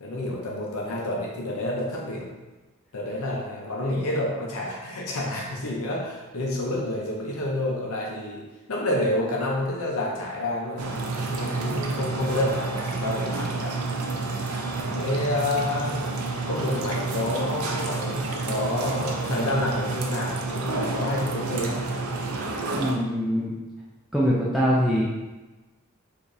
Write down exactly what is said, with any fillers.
nó nghỉ một tầm một tuần hai tuần ấy thì đợt đấy là đợt thấp điểm, đợt đấy là bọn nó nghỉ hết rồi, nó chả chả làm cái gì nữa, nên số lượng người dùng ít hơn thôi. Còn lại thì nó cũng đều đều cả năm cứ dàn trải ra không không đơn giản. Cái có một mảnh có có thời gian làm như nào có hay không? Công việc của tao thì